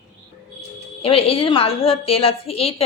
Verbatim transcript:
এবার এই যে মাছ ভাজার তেল আছে এই